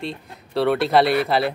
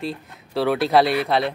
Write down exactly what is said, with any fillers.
तो रोटी खा ले, ये खा ले।